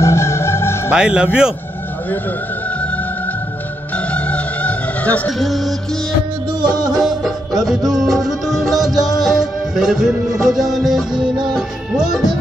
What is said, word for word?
भाई love you. Just की एक दुआ है कभी दूर तू ना जाए, तेरे बिन हो जाने जीना वो दिन